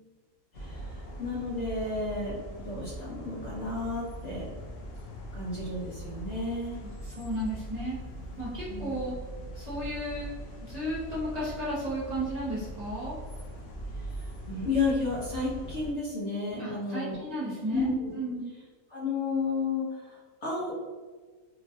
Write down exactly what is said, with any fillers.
なのでどうしたものかなって感じるんですよね。そうなんですね。まあ、結構そういうずっと昔からそういう感じなんですか？いやいや、最近ですね。ああ、最近の、なんですね。うん、うん。あの、会う